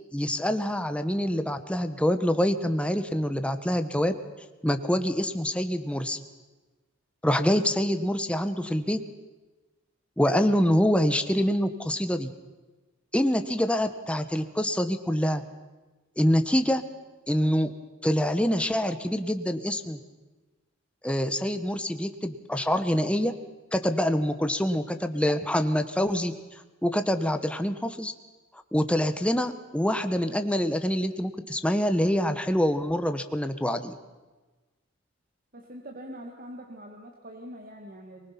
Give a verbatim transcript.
يسألها على مين اللي بعت لها الجواب لغاية اما عرف انه اللي بعت لها الجواب مكواجي اسمه سيد مرسي. راح جايب سيد مرسي عنده في البيت وقال له ان هو هيشتري منه القصيدة دي. ايه النتيجة بقى بتاعت القصة دي كلها؟ النتيجة انه طلع لنا شاعر كبير جدا اسمه آه سيد مرسي بيكتب اشعار غنائية، كتب بقى لأم كلثوم وكتب لمحمد فوزي وكتب لعبد الحليم حافظ، وطلعت لنا واحدة من أجمل الأغاني اللي أنت ممكن تسمعيها اللي هي على الحلوة والمرة مش كنا متوعدين. بس أنت باين عليك عندك معلومات قيمة يعني عن